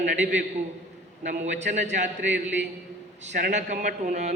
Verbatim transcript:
ನಡಿಬೇಕು. ನಮ್ಮ ವಚನ ಜಾತ್ರೆ ಇರಲಿ, ಶರಣ ಕಮ್ಮಟ